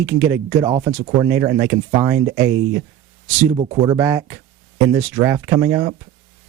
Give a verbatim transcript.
he can get a good offensive coordinator and they can find a suitable quarterback in this draft coming up,